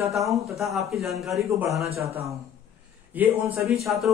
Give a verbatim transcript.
चाहता हूं तथा आपकी जानकारी को बढ़ाना चाहता हूं। ये उन सभी छात्रों